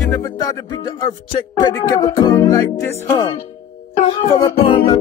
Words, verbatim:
You never thought it'd be the earth check, petty kept come like this, huh? For a bum